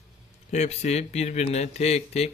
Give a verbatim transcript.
Hepsi birbirine tek tek